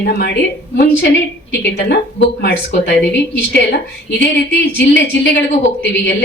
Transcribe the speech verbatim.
ಮಾಡಿ ಮುಂಚೆನೆ ಟಿಕೆಟ್ ಅನ್ನ ಬುಕ್ ಮಾಡಿಸ್ಕೊತಾ ಇದೀವಿ. ಇಷ್ಟೇ ಅಲ್ಲ, ಇದೇ ರೀತಿ ಜಿಲ್ಲೆ ಜಿಲ್ಲೆಗಳಿಗೂ ಹೋಗ್ತೀವಿ. ಎಲ್ಲ